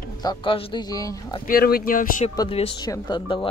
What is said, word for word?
Так каждый день. А первые дни вообще по две с чем-то отдавали.